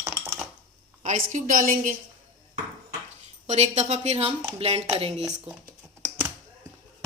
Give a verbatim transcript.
Ice cube डालेंगे और एक दफ़ा फिर हम ब्लेंड करेंगे इसको।